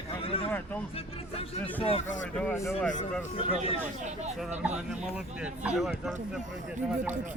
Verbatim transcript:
Ну, давай, толще. Ты соковый, давай, давай. Все нормально, молодец. Давай, зараз все пройдет. Давай, давай, давай.